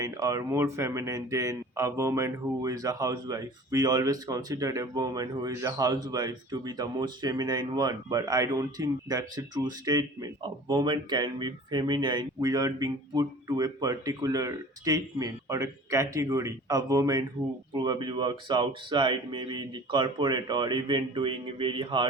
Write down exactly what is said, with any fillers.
or more feminine than a woman who is a housewife. We always considered a woman who is a housewife to be the most feminine one, but I don't think that's a true statement. A woman can be feminine without being put to a particular statement or a category. A woman who probably works outside, maybe in the corporate or even doing very hard